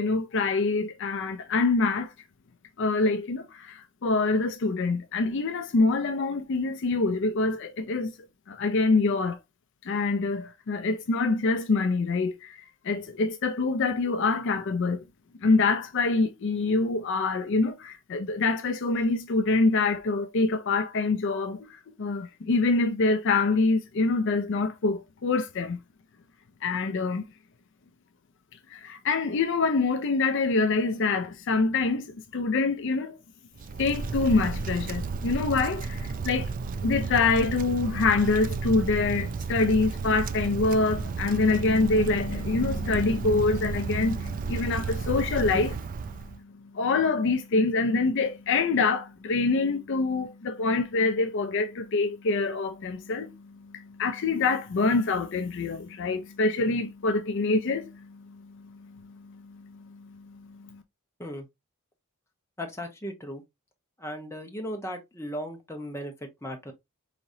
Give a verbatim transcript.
you know pride and unmatched, uh, like you know for the student, and even a small amount feels huge because it is uh, again your, and uh, it's not just money, right? It's it's the proof that you are capable, and that's why you are you know th- that's why so many students that uh, take a part-time job, uh, even if their families you know does not fo- force them. And um, and you know one more thing that I realized, that sometimes student you know take too much pressure. You know why? Like, they try to handle student studies, part-time work, and then again they like you know study course, and again even after social life, all of these things, and then they end up training to the point where they forget to take care of themselves. Actually, that burns out in real, right? Especially for the teenagers. Hmm, that's actually true. And uh, you know that long term benefit matters.